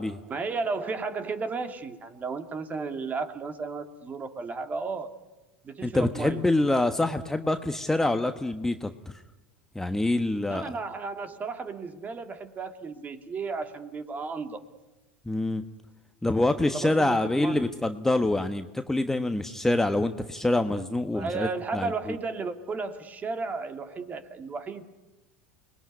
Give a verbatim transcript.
بيها. ما هي لو في حاجه كده ماشي، يعني لو انت مثلا الاكل مثلا وقت زورك ولا حاجه اه انت بتشرب بتحب ميه. ال- صح، بتحب اكل الشارع ولا اكل البيت اكتر؟ يعني ايه ال لا انا انا الصراحه بالنسبه لي بحب اكل البيت، ليه؟ عشان بيبقى انضف. مم. ده هو اكل انت برضو الشارع ايه اللي بتضمن. بتفضله؟ يعني بتاكل ايه دايما من الشارع لو انت في الشارع ومزنوق ومش عارف تاكل الحاجه على البيت؟ الوحيده اللي باكلها في الشارع، الوحيده الوحيد